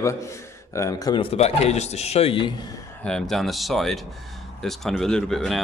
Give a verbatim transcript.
Um, coming off the back here, just to show you, um, down the side, there's kind of a little bit of an